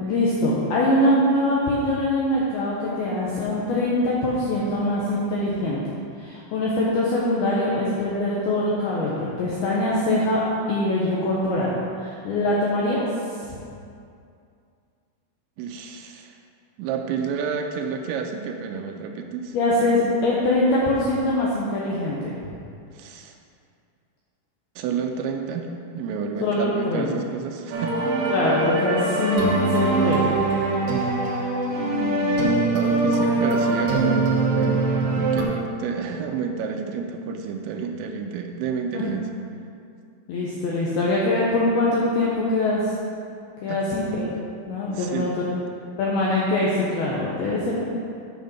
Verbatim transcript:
Listo. Hay una nueva píldora en el mercado que te hace un treinta por ciento más inteligente. Un efecto secundario es perder todo el cabello, pestañas, ceja y vello corporal. ¿La tomarías? La píldora, ¿qué es lo que hace? Qué pena, ¿me repites? Te haces el treinta por ciento más inteligente. Solo el treinta y me vuelve calvo y todas esas cosas. Claro, porque así se ve. Sí, pero sí, quiero aumentar el treinta por ciento de mi, de mi inteligencia. Listo, listo. Habría que ver por cuánto tiempo quedas, quedas sin pelo, ¿no? De sí. Pronto permanente ahí, sí, claro. Debe ser.